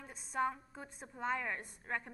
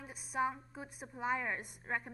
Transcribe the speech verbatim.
Find some good suppliers. Recommend